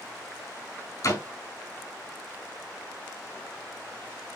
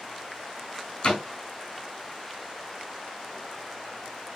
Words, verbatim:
(no speech)